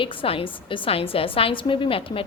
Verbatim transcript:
एक science science है, science में भी मैथमेटिक्स